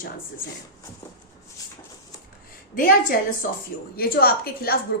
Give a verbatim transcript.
Chances हैं। They are jealous of you, ये जो आपके खिलाफ